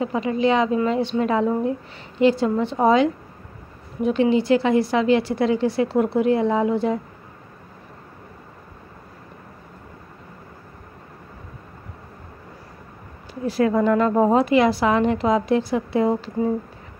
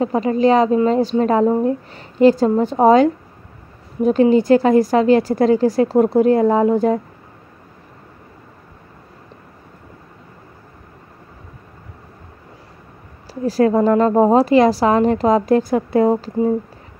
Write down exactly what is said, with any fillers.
तो पलट लिया। अभी मैं इसमें डालूँगी एक चम्मच ऑयल, जो कि नीचे का हिस्सा भी अच्छे तरीके से कुरकुरी या लाल हो जाए। तो इसे बनाना बहुत ही आसान है, तो आप देख सकते हो कितनी